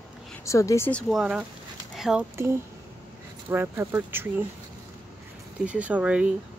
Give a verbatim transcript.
So this is what a healthy red pepper tree. This is already